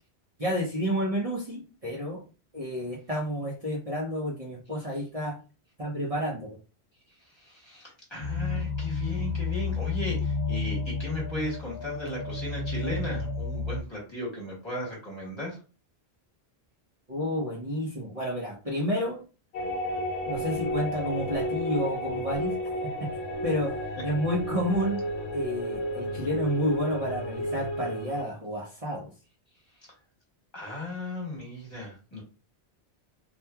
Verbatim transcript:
Ya decidimos el menú, sí, pero eh, estamos, estoy esperando porque mi esposa ahí está, está preparándolo. Ah, qué bien, qué bien. Oye, ¿y, y qué me puedes contar de la cocina chilena? Un buen platillo que me puedas recomendar. Oh, buenísimo. Bueno, mira, primero, no sé si cuenta como platillo o como varios, pero es muy común, eh, el chileno es muy bueno para realizar parrilladas o asados. Ah, mira.